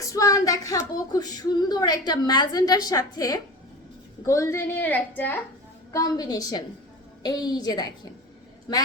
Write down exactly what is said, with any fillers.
Next one দেখাবো খুব সুন্দর একটা ম্যাজেন্ডার সাথে গোল্ডেনের একটা কম্বিনেশন। এই যে দেখেন